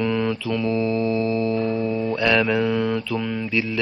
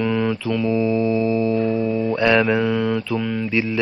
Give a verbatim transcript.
كنتم آمنتم بالله